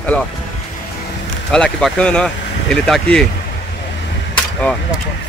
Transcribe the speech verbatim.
Olha lá, olha lá que bacana, ó. Ele tá aqui, ó.